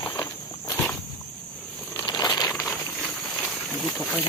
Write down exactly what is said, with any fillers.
Hindi pa pala.